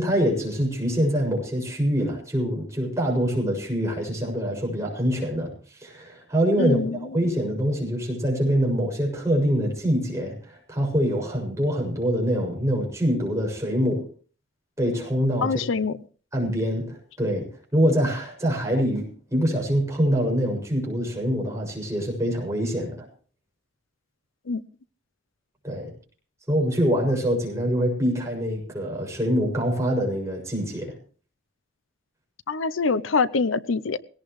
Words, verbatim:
它也只是局限在某些区域了，就就大多数的区域还是相对来说比较安全的。还有另外一种比较危险的东西，就是在这边的某些特定的季节，它会有很多很多的那种那种剧毒的水母被冲到这个岸边。对，如果在在海里一不小心碰到了那种剧毒的水母的话，其实也是非常危险的。嗯，对，所以我们去玩的时候，尽量就会避开那个水母高发的那个季节。啊，它是有特定的季节。